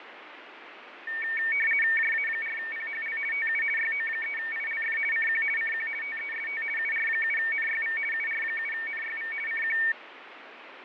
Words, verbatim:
(no speech)